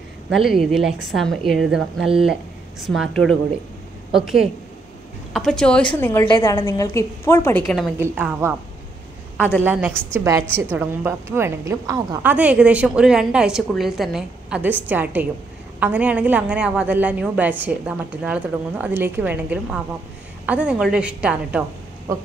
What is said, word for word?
നല്ല രീതിയിൽ എക്സാം എഴുതണം, നല്ല സ്മാർട്ടോടു കൂടി. ഓക്കെ, അപ്പോൾ ചോയ്സ് നിങ്ങളുടേതാണ്. നിങ്ങൾക്ക് ഇപ്പോൾ പഠിക്കണമെങ്കിൽ ആവാം, അതല്ല നെക്സ്റ്റ് ബാച്ച് തുടങ്ങുമ്പോൾ അപ്പോൾ വേണമെങ്കിലും ആകാം. അത് ഏകദേശം ഒരു രണ്ടാഴ്ചക്കുള്ളിൽ തന്നെ അത് സ്റ്റാർട്ട് ചെയ്യും. അങ്ങനെയാണെങ്കിൽ അങ്ങനെ ആവാം. അതല്ല ന്യൂ ബാച്ച് ഇതാ മറ്റന്നാൾ തുടങ്ങുന്നു, അതിലേക്ക് വേണമെങ്കിലും ആവാം. അത് നിങ്ങളുടെ ഇഷ്ടമാണ് കേട്ടോ.